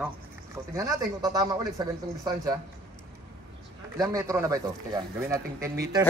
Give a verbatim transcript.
No? So, tingnan natin kung tatama ulit sa ganitong distansya. Ilang metro na ba ito? Teka, gawin natin ten meters.